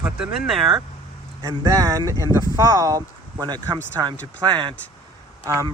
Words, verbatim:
put them in there, and then in the fall, when it comes time to plant, um,